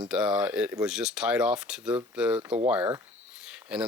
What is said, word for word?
and uh, it was just tied off to the, the, the wire. And then